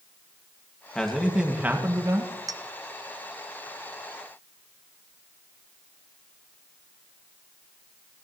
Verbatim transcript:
Has anything happened to them?